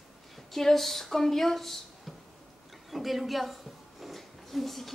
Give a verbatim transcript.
que los cambios de lugar.